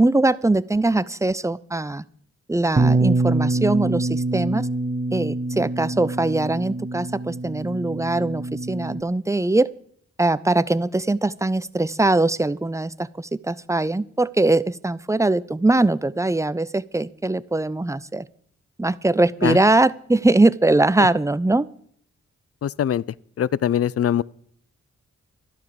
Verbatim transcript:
Un lugar donde tengas acceso a la información o los sistemas, eh, si acaso fallaran en tu casa, pues tener un lugar, una oficina donde ir eh, para que no te sientas tan estresado si alguna de estas cositas fallan, porque están fuera de tus manos, ¿verdad? Y a veces, ¿qué, qué le podemos hacer? Más que respirar y relajarnos, ¿no? Justamente, creo que también es una